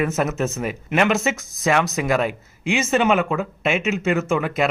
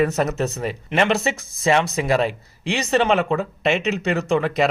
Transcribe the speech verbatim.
సంగతి తెలిసిందే. Number six Shyam Singha Roy. ఈ సినిమాలో కూడా టైటిల్ పేరుతో ఉన్న